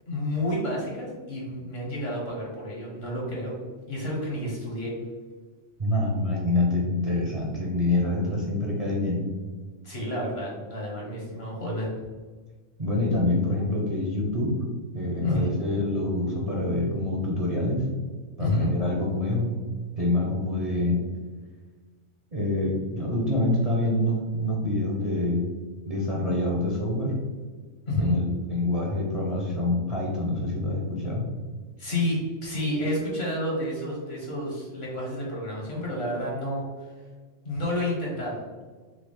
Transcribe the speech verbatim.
muy básicas y me han llegado a pagar por ello, no lo creo. Y es algo que ni estudié. No, imagínate, interesante. El dinero entra siempre cae bien. Sí, la verdad, además, mi estimado Holman. Bueno, y también, por ejemplo, que es YouTube. eh, a Ujú, veces lo uso para ver como tutoriales, para ujú. aprender algo nuevo. Tema como de... eh, yo últimamente estaba viendo unos, unos videos de desarrollador de software en Ujú. el lenguaje de programación Python, no sé si lo has escuchado. Sí, sí, he escuchado de esos, de esos lenguajes de programación, pero la verdad no, no lo he intentado.